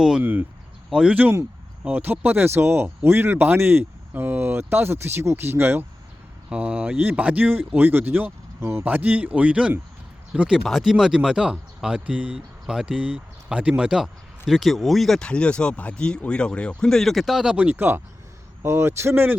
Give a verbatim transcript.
어, 요즘 어, 텃밭에서 오이를 많이 어, 따서 드시고 계신가요? 아, 이 마디 오이거든요. 어, 마디 오이는 이렇게 마디마디마다 마디 마디 마디마다 이렇게 오이가 달려서 마디 오이라고 그래요. 근데 이렇게 따다 보니까 어, 처음에는